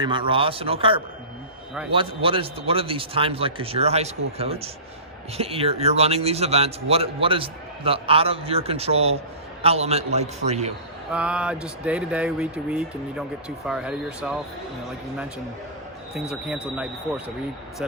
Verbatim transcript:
Mount Ross and Oak Harbor. Mm-hmm. Right. What what is the, what are these times like? Because you're a high school coach, you're you're running these events. What what is the out of your control element like for you? Uh, just day to day, week to week, and you don't get too far ahead of yourself. You know, like you mentioned, things are canceled the night before, so we set